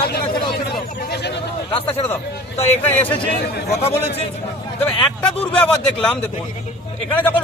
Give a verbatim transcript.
রাস্তা ছেড়ে দাও। তা এখানে এসেছি, কথা বলেছি, তবে একটা দুর্ব্যবহার দেখলাম। দেখুন, এখানে যখন